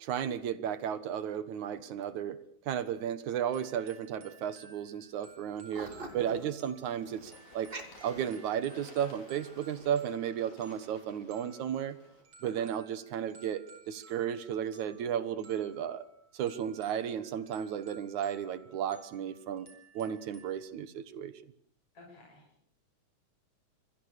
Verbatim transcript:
trying to get back out to other open mics and other kind of events, because they always have different type of festivals and stuff around here. But I just sometimes it's like I'll get invited to stuff on Facebook and stuff, and then maybe I'll tell myself I'm going somewhere, but then I'll just kind of get discouraged because, like I said, I do have a little bit of uh, social anxiety, and sometimes like that anxiety like blocks me from wanting to embrace a new situation. Okay.